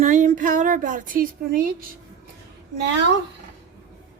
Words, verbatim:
Onion powder, about a teaspoon each. Now